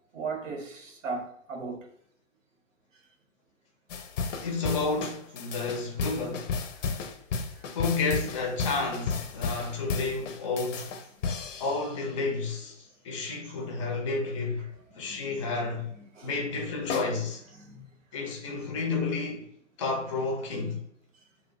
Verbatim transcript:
What is uh, about? It's about this woman who gets a chance uh, to live out all the lives she could have lived if she had made different choices. It's incredibly thought provoking.